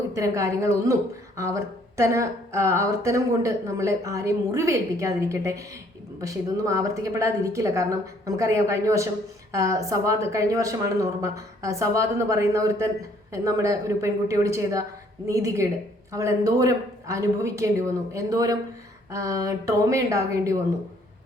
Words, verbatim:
ഇത്തരം കാര്യങ്ങളൊന്നും ആവർത്തന ആവർത്തനം കൊണ്ട് നമ്മളെ ആരെയും മുറിവേൽപ്പിക്കാതിരിക്കട്ടെ. പക്ഷെ ഇതൊന്നും ആവർത്തിക്കപ്പെടാതിരിക്കില്ല. കാരണം നമുക്കറിയാം കഴിഞ്ഞ വർഷം സവാദ് കഴിഞ്ഞ വർഷമാണെന്ന് ഓർമ്മ സവാദ് എന്ന് പറയുന്ന ഒരുത്തൻ നമ്മുടെ ഒരു പെൺകുട്ടിയോട് ചെയ്ത നീതികേട് അവൾ എന്തോരം അനുഭവിക്കേണ്ടി വന്നു, എന്തോരം ട്രോമ ഉണ്ടാകേണ്ടി വന്നു.